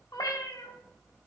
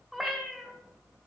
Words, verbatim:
(no speech)